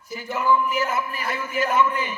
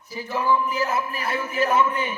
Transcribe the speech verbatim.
সেই জনম দিয়ে লাভ নেই, আয়ু দিয়ে লাভ নেই।